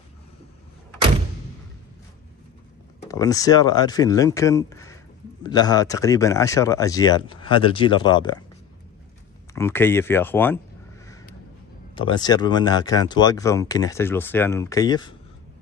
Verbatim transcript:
طبعا السيارة عارفين لينكولن لها تقريبا عشر أجيال، هذا الجيل الرابع. مكيف يا أخوان. طبعا السيارة بما أنها كانت واقفة ممكن يحتاج له صيانة المكيف.